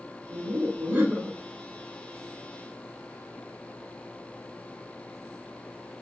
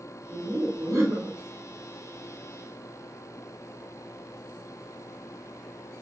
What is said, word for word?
Ooh.